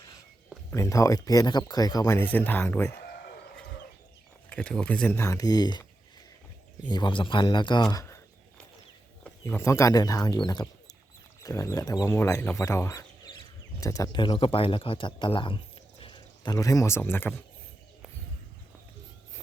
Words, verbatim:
เหรียญทองเอกเพชรนะครับเคยเข้ามาในเส้นทางด้วยก็ถือว่าเป็นเส้นทางที่มีความสำคัญแล้วก็มีความต้องการเดินทางอยู่นะครับก็เหลือแต่ว่าเมื่อไหร่รฟท.จะจัดเดินรถก็ไปแล้วก็จัดตารางตารางรถให้เหมาะสมนะครับ